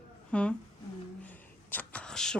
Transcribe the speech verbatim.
응? 음. 착